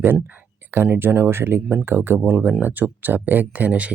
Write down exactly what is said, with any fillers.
এখানে জনে বসে লিখবেন, কাউকে বলবেন না, চুপচাপ এক ধ্যানে